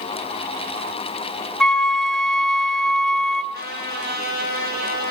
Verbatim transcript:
(no speech)